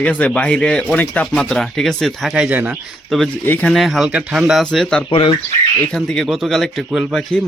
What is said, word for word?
ঠিক আছে, বাইরে অনেক তাপমাত্রা, ঠিক আছে, থাকাই যায় না। তবে এইখানে হালকা ঠান্ডা আছে। তারপরেও এইখান থেকে গতকাল একটা কোয়েল পাখি